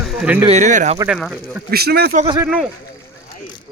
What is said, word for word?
రెండు వేరే వేరే ఒకటేనా? విష్ణు మీద ఫోకస్ పెట్టు నువ్వు.